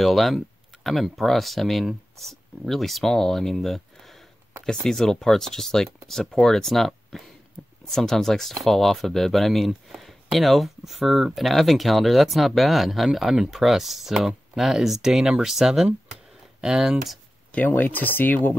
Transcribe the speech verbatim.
I'm I'm impressed. I mean, it's really small. I mean, the I guess these little parts just like support. It's not, it sometimes likes to fall off a bit, but I mean, you know, for an advent calendar, that's not bad. I'm I'm impressed. So that is day number seven, and can't wait to see what we